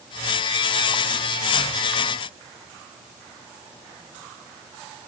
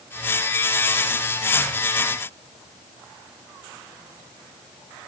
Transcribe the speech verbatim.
(no speech)